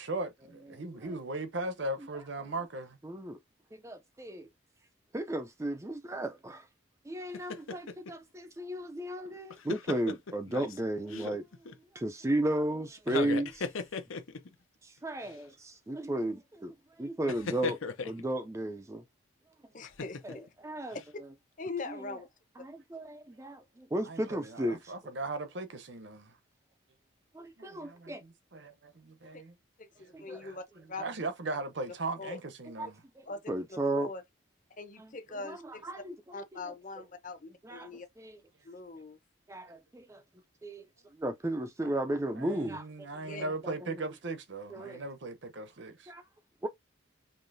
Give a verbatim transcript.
short. He he was way past that first down marker. Mm-hmm. Pick up sticks. Pick up sticks? What's that? You ain't never played pick up sticks when you was younger? We played adult games like casinos, spades. Okay. Trash. We played we played adult right. adult games. Huh? Ain't nothing wrong. I played that. What's pick up sticks? I, I forgot how to play casino. What's pick up sticks? Actually, I forgot how to play Tonk and casino. Play Tonk. And you pick up sticks up one by one without making any move. Gotta pick up some sticks. You gotta pick up a stick without making a move. Mm, I ain't yeah. never played pick up sticks though. I ain't never played pick up sticks.